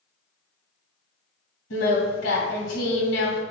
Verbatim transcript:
Mocha and Gino.